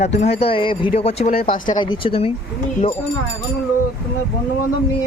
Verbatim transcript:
তুমি হয়তো এই ভিডিও করছি বলে পাঁচ টাকায় দিচ্ছ তুমি। এখনো তোমার বন্ধু বান্ধব নিয়ে